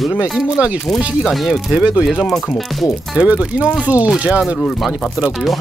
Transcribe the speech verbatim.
요즘에 입문하기 좋은 시기가 아니에요. 대회도 예전만큼 없고 대회도 인원수 제한을 많이 받더라고요.